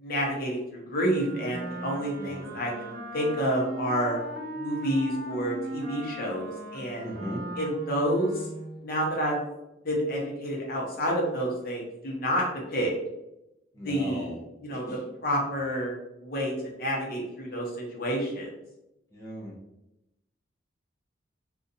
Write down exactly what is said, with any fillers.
navigating through grief, and the only things I can think of are movies or T V shows, and in those, now that I've been educated outside of those things, do not depict the, you know, the proper way to navigate through those situations. Yeah.